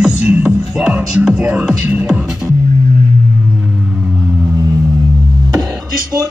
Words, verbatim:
Sim, bate, bate. Disputa.